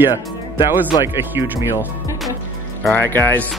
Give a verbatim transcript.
Yeah, that was like a huge meal. All right, guys,